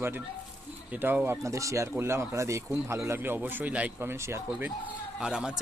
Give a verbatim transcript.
এটাও আপনাদের শেয়ার করলাম। আপনারা দেখুন, ভালো লাগলে অবশ্যই লাইক কমেন্ট শেয়ার করবেন। আর আমার